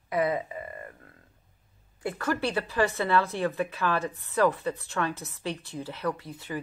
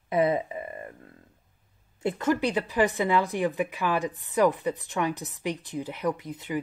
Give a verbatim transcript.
uh, it could be the personality of the card itself that's trying to speak to you to help you through